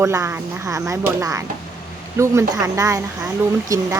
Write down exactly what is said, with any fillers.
โบราณนะคะไม้โบราณลูกมันทานได้นะคะลูกมันกินได้